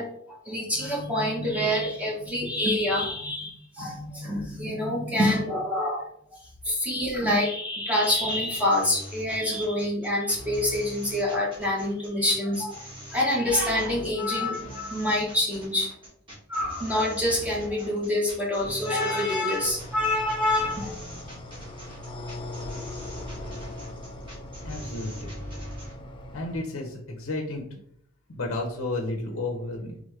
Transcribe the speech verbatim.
reaching a point where every area, you know, can feel like transforming fast. A I is growing, and space agencies are planning to missions, and understanding aging might change. Not just can we do this, but also should we do this? Absolutely. And it's ex- exciting, t- but also a little overwhelming.